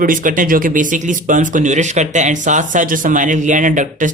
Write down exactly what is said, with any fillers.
produce करते हैं जो कि बेसिकली स्पर्म्स को न्यूरिश करता है एंड साथ साथ जो समाइनल ग्लैंड एंड डक्टस